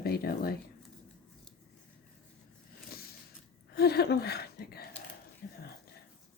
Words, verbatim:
baydalay. I don't know.